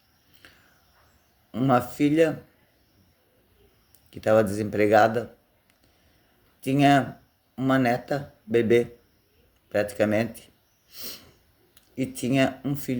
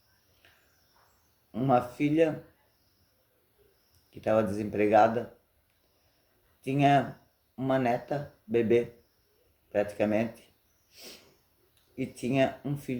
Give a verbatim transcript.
Uma filha que estava desempregada, tinha uma neta, bebê, praticamente, e tinha um filho.